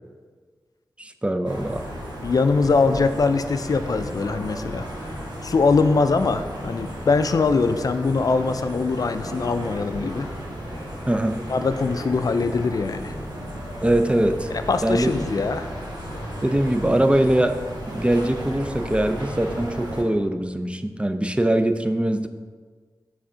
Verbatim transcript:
Süper valla. Yanımıza alacaklar listesi yaparız böyle hani mesela. Su alınmaz ama hani ben şunu alıyorum, sen bunu almasan olur, aynısını almayalım gibi. Hı hı. Bunlar da konuşulur, halledilir yani. Evet evet. Yine paslaşırız yani, ya. Dediğim gibi arabayla gelecek olursak eğer de zaten çok kolay olur bizim için. Yani bir şeyler getirmemiz